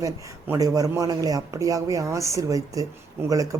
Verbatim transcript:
உங்களுடைய வருமானங்களை அப்படியாகவே ஆசீர்வதித்து உங்களுக்கு